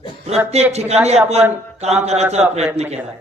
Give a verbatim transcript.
प्रत्येक ठिकाणी आपण काम करायचा प्रयत्न केला.